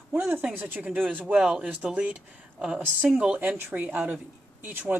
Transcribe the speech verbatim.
One of the things that you can do as well is delete uh, a single entry out of each one of